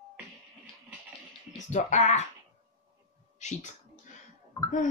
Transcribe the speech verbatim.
Sto... Ah! Shit.